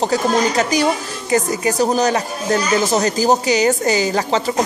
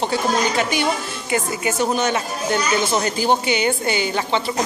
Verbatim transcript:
enfoque comunicativo, que, que eso es uno de, las, de, de los objetivos que es eh, las cuatro